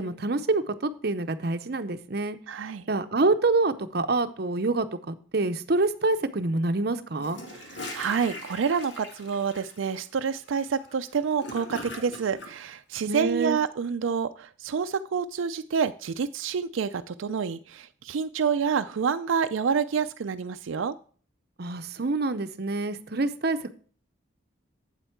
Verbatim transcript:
も楽しむことっていうのが大事なんですね。はい。じゃあ、アウトドアとかアート、ヨガとかってストレス対策にもなりますか？はい、これらの活動はですね、ストレス対策としても効果的です。自へえ。然や運動、創作を通じて自律神経が整い、緊張や不安が和らぎやすくなりますよ。ああ、そうなんですね。ストレス対策